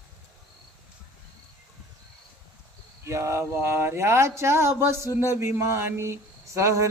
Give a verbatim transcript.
या वाऱ्याच्या बसून विमानी सहन